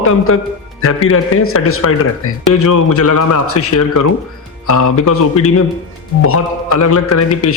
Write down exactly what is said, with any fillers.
Term तक happy रहते हैं, सेटिस्फाइड रहते हैं। ये जो मुझे लगा मैं आपसे शेयर करूं, बिकॉज ओपीडी में बहुत अलग अलग तरह के पेशेंट